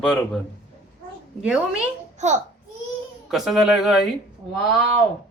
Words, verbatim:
बरोबर. घेऊ मी? हो. कसं झालंय ग आई? वाव.